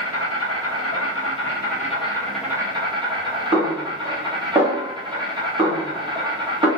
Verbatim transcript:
(no speech)